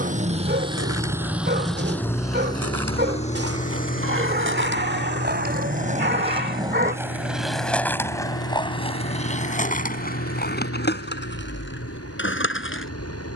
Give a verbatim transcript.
(no speech)